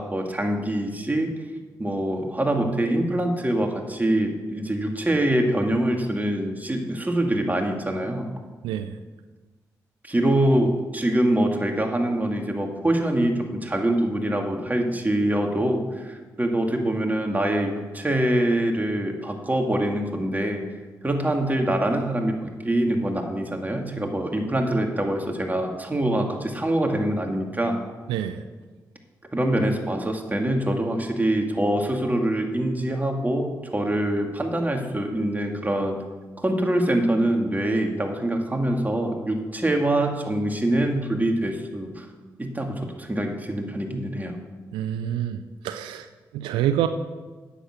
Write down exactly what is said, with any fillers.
뭐 장기 이식 뭐 하다못해 임플란트와 같이 이제 육체에 변형을 주는 시 수술들이 많이 있잖아요. 네. 비록 지금 뭐 저희가 하는 거는 이제 뭐 포션이 쪼끔 작은 부분이라고 할지어도 그래도 어떻게 보면은 나의 육체를 바꿔버리는 건데 그렇다 한들 나라는 사람이 바뀌는 건 아니잖아요. 제가 뭐 임플란트를 했다고 해서 제가 성우가 갑자기 상우가 되는 건 아니니까. 네. 그런 면에서 봤었을 때는 저도 확실히 저 스스로를 인지하고 저를 판단할 수 있는 그런 컨트롤 센터는 뇌에 있다고 생각하면서 육체와 정신은 분리될 수 있다고 저도 생각이 드는 편이기는 해요. 음. 저희가